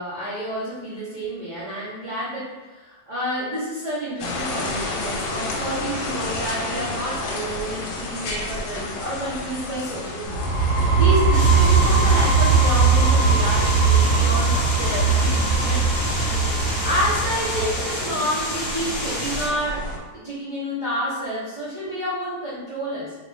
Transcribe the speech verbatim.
Uh, I also feel the same way, and I'm glad that uh, this is an interesting topic. It's comforting to know that we are not alone in feeling overwhelmed or confused by social media. These discussions also help us ground into reality beyond their achievements. As I take this long, we keep checking our checking in with ourselves. Social media won't control us.